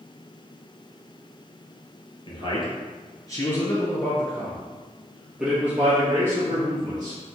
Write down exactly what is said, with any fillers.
In height, she was a little above the common, but it was by the grace of her movements